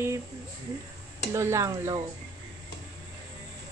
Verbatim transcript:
Low lang, low.